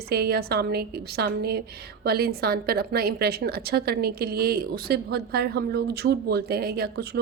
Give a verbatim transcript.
से या सामने सामने वाले इंसान पर अपना इम्प्रेशन अच्छा करने के लिए उससे बहुत बार हम लोग झूठ बोलते हैं, या कुछ लोग